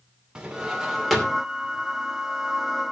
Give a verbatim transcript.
(no speech)